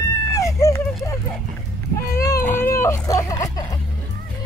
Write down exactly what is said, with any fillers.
Aduh, aduh.